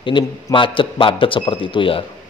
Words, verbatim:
Ini macet padat seperti itu ya.